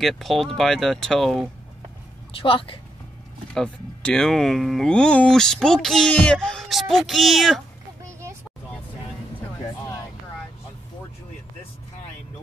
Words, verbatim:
get pulled by the tow truck of doom. Ooh, spooky! Spooky! Okay. Um, unfortunately, at this time, no